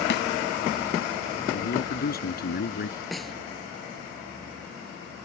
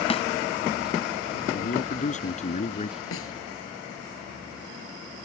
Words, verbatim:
He introduced me to many great